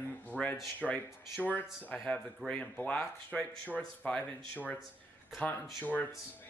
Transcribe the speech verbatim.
red striped shorts. I have the gray and black striped shorts, five inch shorts, cotton shorts,